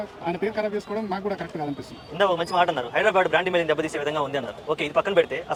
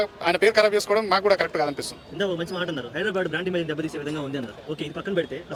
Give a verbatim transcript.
ఆయన పేరు ఖరాబ్ చేసుకోవడం మాకు కూడా కరెక్ట్ కాదనిపిస్తుంది. ఇందా ఒక మంచి మాట అన్నారు, హైదరాబాద్ బ్రాండ్ ఇమేజ్ దెబ్బతీసే విధంగా ఉంది అన్నారు. ఓకే, ఇది పక్కన పెడితే